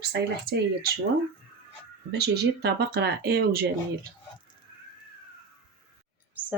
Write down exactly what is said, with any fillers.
بصيله حتى هي تشوى باش يجي الطبق رائع وجميل.